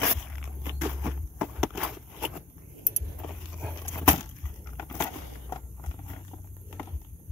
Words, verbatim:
(no speech)